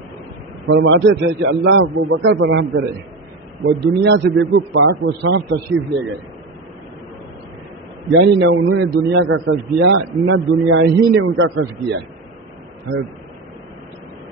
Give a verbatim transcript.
फरमाते थे कि अल्लाह अबू बकर पर रहम करे, वो दुनिया से बिल्कुल पाक वो साफ तशरीफ ले गए। यानी न उन्होंने दुनिया का कर्ज किया, न दुनिया ही ने उनका कर्ज किया है।